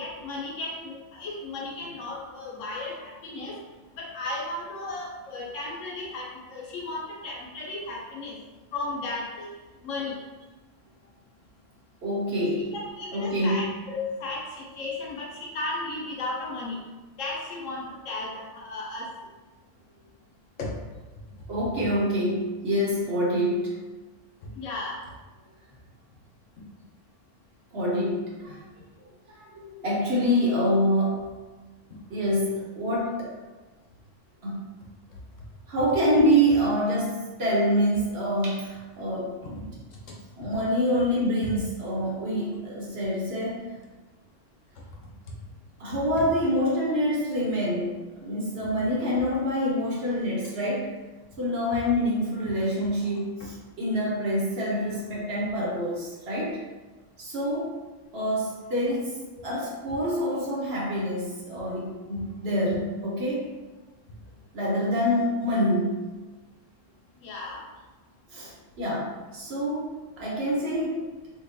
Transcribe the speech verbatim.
money can, if money cannot uh, buy happiness, but I want to uh, temporary happiness. She wanted temporary happiness from that money. She Okay. can live in a sad, Okay. sad situation, but she can't live without the money. That she want to tell uh, us. Okay. Okay. Yes, got it. Yeah, Got it. Actually, uh, yes. What? How can we uh, just tell means uh, uh, money only brings uh, we uh, said said how are the emotional needs remain means the money cannot buy emotional needs, right? So love and meaningful relationship, inner peace, self-respect and purpose, right? So uh, there is a core source of happiness uh, there, okay, rather than money. yeah, Yeah, so I can say